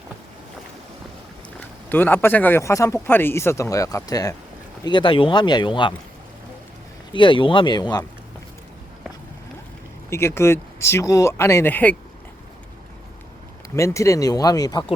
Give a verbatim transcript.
그건 아빠 생각에 화산 폭발이 있었던 거야 같아. 이게 다 용암이야 용암. 이게 다 용암이야 용암. 이게 그 지구 안에 있는 핵 멘틀에 있는 용암이 밖으로